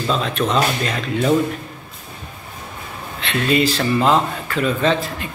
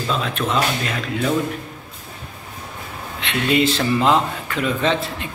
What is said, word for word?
صبغتها بهذا اللون اللي سمى كروفات